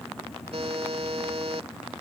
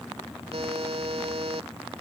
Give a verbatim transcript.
(no speech)